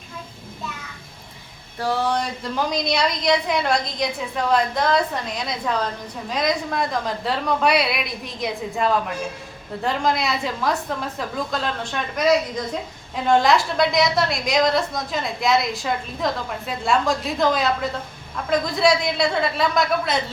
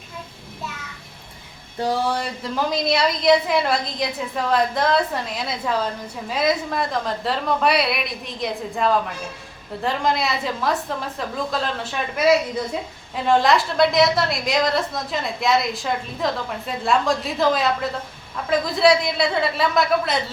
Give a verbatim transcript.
તો મમ્મીની આવી ગયા છે ને વાગી ગયા છે સવા દસ અને એને જવાનું છે મેરેજમાં. તો અમારા ધર્મભાઈ રેડી થઈ ગયા છે જવા માટે. તો ધર્મને આજે મસ્ત મસ્ત બ્લુ કલરનો શર્ટ પહેરાવી દીધો છે. એનો લાસ્ટ બર્થડે હતો ને બે વર્ષનો છે ને ત્યારે એ શર્ટ લીધો હતો, પણ સેજ લાંબો જ લીધો હોય. આપણે તો આપણે ગુજરાતી એટલે થોડાક લાંબા કપડાં જ